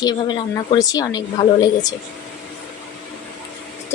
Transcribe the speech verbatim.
আজকে এভাবে রান্না করেছি, অনেক ভালো লেগেছে।